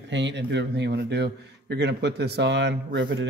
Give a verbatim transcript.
paint and do everything you want to do. You're going to put this on, rivet it